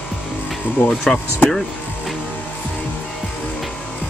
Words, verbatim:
aboard Truffle Spirit.